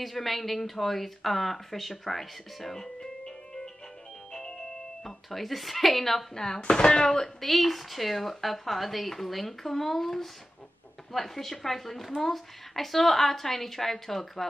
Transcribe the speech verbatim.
These remaining toys are Fisher Price, so oh, toys are staying off now. So these two are part of the Linkimals, like Fisher Price Linkimals. I saw our Tiny Tribe talk about